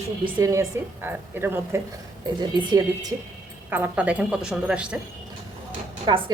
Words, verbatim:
একটু বিছিয়ে নিয়েছি আর এটার মধ্যে এই যে বিছিয়ে দিচ্ছি। কালারটা দেখেন কত সুন্দর আসছে। আজকে